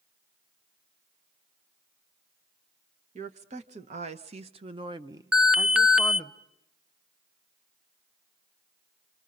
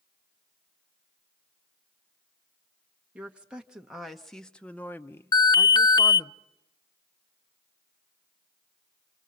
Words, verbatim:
Your expectant eyes ceased to annoy me. I grew fond of